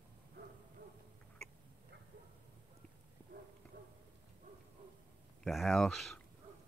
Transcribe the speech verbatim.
The house